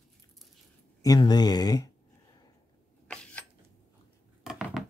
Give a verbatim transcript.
in there